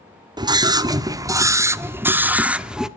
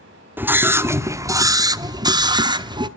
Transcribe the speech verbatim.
(no speech)